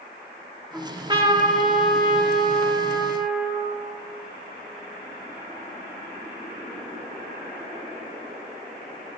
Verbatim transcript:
(no speech)